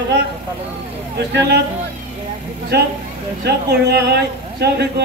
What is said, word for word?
হোষ্টেলত চব চব পঢ়োৱা হয়, চব